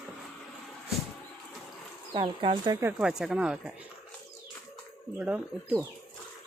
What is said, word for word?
തൽക്കാലത്തേക്കൊക്കെ വച്ചേക്കണം അതൊക്കെ ഇവിടെ എത്തുമോ?